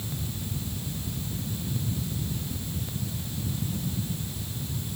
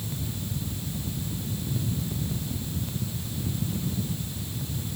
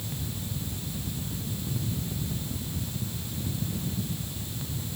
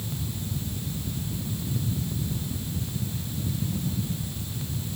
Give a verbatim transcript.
(no speech)